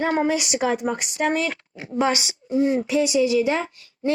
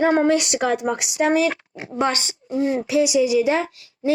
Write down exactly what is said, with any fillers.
Ama Messi qayıtmaq istəmir. P S G-də